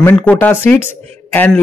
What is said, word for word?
government quota seats and